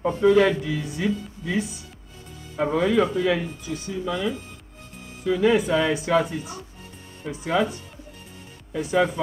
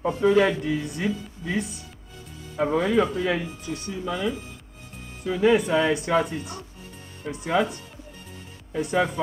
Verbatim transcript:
uploaded the zip this. I've already uploaded it to Cmanu. So next I extract it. Extract. Extract